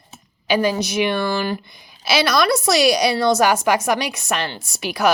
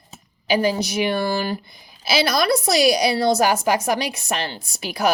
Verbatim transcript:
and then June. And honestly, in those aspects, that makes sense because